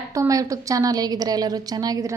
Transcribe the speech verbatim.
Back to my YouTube channel. ಹೇಗಿದ್ರೆ ಎಲ್ಲರೂ ಚೆನ್ನಾಗಿದ್ರೆ